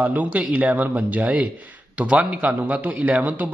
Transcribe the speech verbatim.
निकालूँ कि इलेवन बन जाए, तो वन निकालूंगा तो इलेवन तो